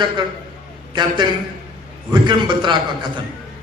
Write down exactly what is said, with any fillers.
Captain Vikram Batra का कथन।